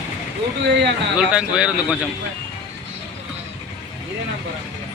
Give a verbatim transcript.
గూల్ tank వేరుంది కొంచెం.